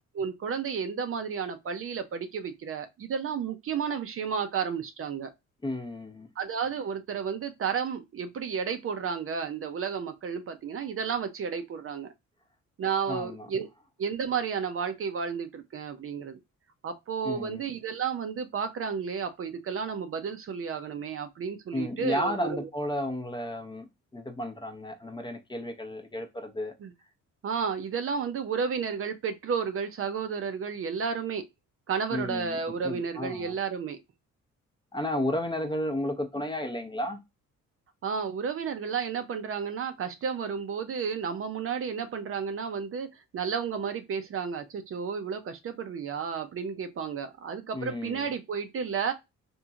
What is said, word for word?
உன் குழந்தைய எந்த மாதிரியான பள்ளியில படிக்க வைக்கிற? இதெல்லாம் முக்கியமான விஷயமா ஆக்க ஆரம்பிச்சுட்டாங்க. ம். அதாவது ஒருத்தர வந்து தரம் எப்படி எடை போடுறாங்க, இந்த உலக மக்கள்னு பார்த்தீங்கன்னா, இதெல்லாம் வச்சு எடை போடுறாங்க. நான் ஆமா. எந் எந்த மாரியான வாழ்க்கை வாழ்ந்துட்டு இருக்கேன் அப்படிங்கிறது. அப்போ வந்து ம். இதெல்லாம் வந்து பார்க்குறாங்களே, அப்போ இதுக்கெல்லாம் நம்ம பதில் சொல்லி ஆகணுமே அப்படின்னு ம். சொல்லிட்டு யார் ஒரு அந்த போல உங்கள இது பண்றாங்க? அந்த மாரியான கேள்விகள் எழுப்புறது? ம். ஆ இதெல்லாம் வந்து உறவினர்கள், பெற்றோர்கள், சகோதரர்கள் எல்லாருமே. கணவரோட ம். ம். ஆ. உறவினர்கள் எல்லாருமே. ஆனா உறவினர்கள் உங்களுக்கு துணையா இல்லைங்களா? ஆ உறவினர்கள்லாம் என்ன பண்றாங்கன்னா, கஷ்டம் வரும்போது நம்ம முன்னாடி என்ன பண்றாங்கன்னா வந்து, நல்லவங்க மாரி பேசுறாங்க. "அச்சச்சோ! இவ்ளோ கஷ்டப்படுறியா?" அப்படின்னு கேட்பாங்க. அதுக்கப்புறம் பின்னாடி ம். போயிட்டு, "இல்ல